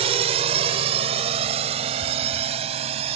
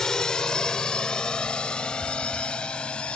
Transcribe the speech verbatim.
(no speech)